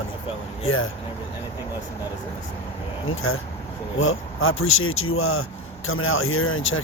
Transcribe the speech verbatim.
A felony, yeah. yeah. And every, anything less than that is a misdemeanor. Yeah. Okay. So, yeah. Well, I appreciate you uh, coming out here and checking.